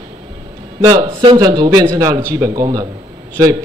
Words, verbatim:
那生成图片是它的基本功能，所以